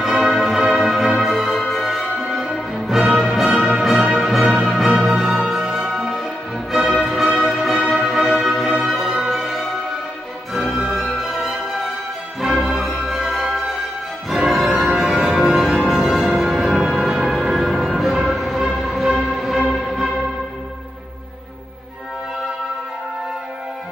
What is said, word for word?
(no speech)